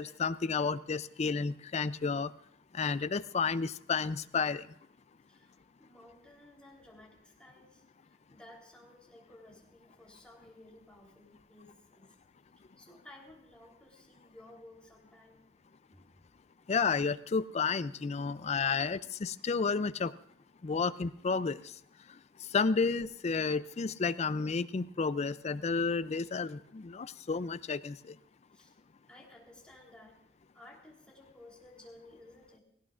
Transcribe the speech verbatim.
something about their scale and grandeur, and that I find inspi- inspiring. Mountains and dramatic skies. That sounds like a recipe for some really powerful places. So I would love to see your work sometime. Yeah, you're too kind. You know, uh, it's still very much a work in progress. Some days uh, it feels like I'm making progress. Other days are not so much. I can say. I understand that art is such a personal journey, isn't it?